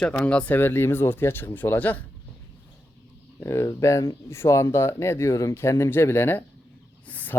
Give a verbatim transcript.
Kangal severliğimiz ortaya çıkmış olacak. Ben şu anda ne diyorum kendimce bilene